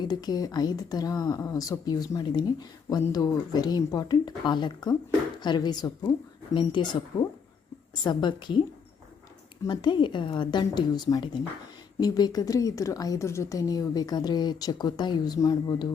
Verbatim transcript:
ಇದಕ್ಕೆ ಐದು ಥರ ಸೊಪ್ಪು ಯೂಸ್ ಮಾಡಿದ್ದೀನಿ. ಒಂದು ವೆರಿ ಇಂಪಾರ್ಟೆಂಟ್ ಪಾಲಕ್, ಹರವೆ ಸೊಪ್ಪು, ಮೆಂತ್ಯ ಸೊಪ್ಪು, ಸಬ್ಬಕ್ಕಿ ಮತ್ತು ದಂಟು ಯೂಸ್ ಮಾಡಿದ್ದೀನಿ. ನೀವು ಬೇಕಾದರೆ ಇದ್ರ ಐದರ ಜೊತೆ ನೀವು ಬೇಕಾದರೆ ಚಕೋತ ಯೂಸ್ ಮಾಡ್ಬೋದು,